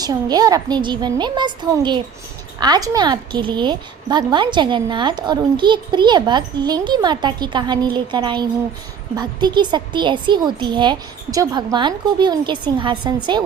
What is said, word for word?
होंगे और अपने जीवन में मस्त होंगे। आज मैं आपके लिए भगवान जगन्नाथ और उनकी एक प्रिय भक्त लिंगी माता की कहानी लेकर आई हूँ। भक्ति की शक्ति ऐसी होती है जो भगवान को भी उनके सिंहासन से